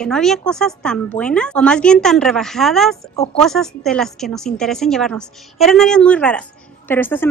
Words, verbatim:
que no había cosas tan buenas, o más bien tan rebajadas, o cosas de las que nos interesen llevarnos. Eran áreas muy raras, pero esta semana